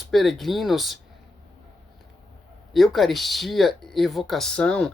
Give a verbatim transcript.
peregrinos, Eucaristia, evocação,